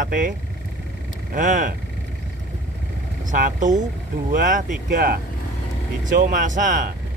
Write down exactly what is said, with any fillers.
T. Nah, satu, dua, tiga. Hijau masa.